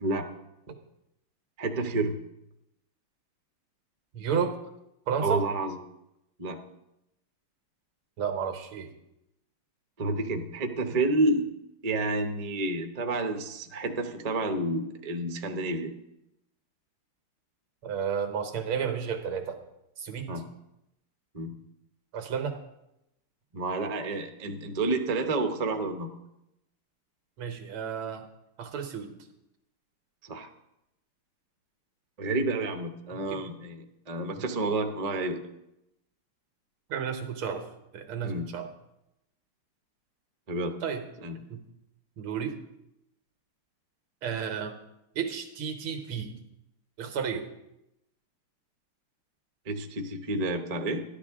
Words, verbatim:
لا، حته في يوروب. يوروب. اه والله فرنسا. العظيم. لا. لا معرفش ايه. طب اديك انت حته في ال... يعني تبع الس- حته في تبع ال- الاسكندنافيا. آه ما هو اسكندنافيا مفيش غير ثلاثة. اه. السويد. مم. ايسلندا. ما لا، إيه، انت انت قول لي الثلاثه واختار واحده منهم. ماشي، آه هختار السويد. صح. غريبه قوي يا عم، انا يمكن. يعني انا ما اكتشفت الموضوع الموضوع غريب. بعمل نفسي كنتش اعرف. انا نفسي كنتش امم اعرف. طب يلا طيب. ثاني. دوري. آه اتش تي تي بي اختار ايه؟ اتش تي تي بي ده بتاع ايه؟